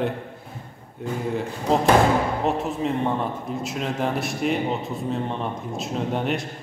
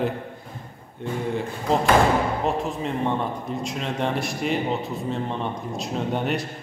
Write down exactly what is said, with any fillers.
otuz min manat ilkin ödənişdir. otuz min manat ilkin ödəniş.